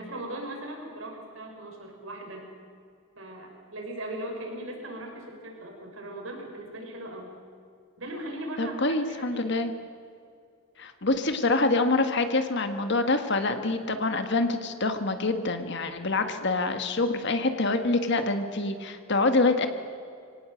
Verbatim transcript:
في رمضان مثلا بروح الساعه اتناشر واحدة، فلذيذ قوي اللي هو كاني لسه ما رحتش الشركه اصلا، فرمضان كان بالنسبه لي حلو قوي. ده اللي مخليني برضه طب افكر كويس الحمد اسافر. لله. بصي بصراحة دي أول مرة في حياتي أسمع الموضوع ده، فلا دي طبعا ادفانتج ضخمة جدا، يعني بالعكس ده الشغل في أي حتة هيقول لك لا ده انتي تقعدي لغاية